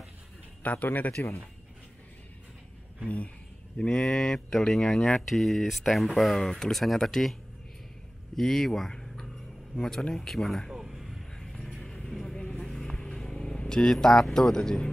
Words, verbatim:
tatonya tadi mana? Nih, ini telinganya di stempel, tulisannya tadi Iwa. Macamnya gimana? Di tato tadi.